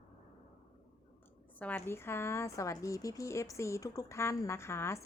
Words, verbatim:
สวัสดีค่ะสวัสดีพี่พี่ เอฟ ซี ทุกๆท่านนะคะ